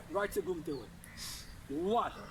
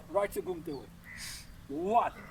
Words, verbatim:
right to boom to it. What?